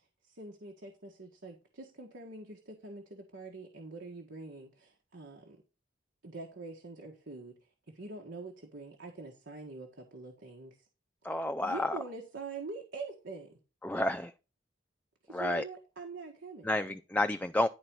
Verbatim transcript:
Sends me a text message like, just confirming you're still coming to the party and what are you bringing? Um, decorations or food. If you don't know what to bring, I can assign you a couple of things. Oh, You wow. won't assign me anything. Right. 'Cause you know Right. what? I'm not coming. Not even not even go